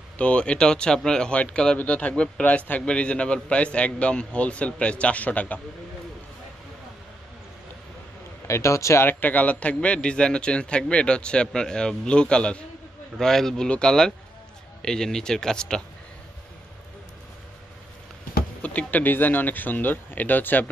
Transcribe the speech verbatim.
তো এটা হচ্ছে আপনার হোয়াইট কালার ভিতরে থাকবে, প্রাইস থাকবে রিজনেবল প্রাইস, একদম হোলসেল প্রাইস চারশো টাকা। এটা হচ্ছে আরেকটা কালার থাকবে, ডিজাইনও চেঞ্জ থাকবে। এটা হচ্ছে আপনার blue colour, royal blue colour. এই যে নিচের কাজটা, প্রত্যেকটা ডিজাইন অনেক সুন্দর। এটা হচ্ছে আপনার